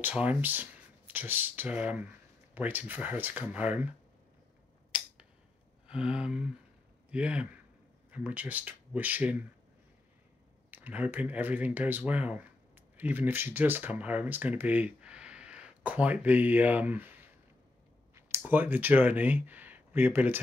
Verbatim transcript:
times, just um, waiting for her to come home. Um, yeah, and we're just wishing and hoping everything goes well. Even if she does come home, it's going to be quite the um, quite the journey, rehabilitation.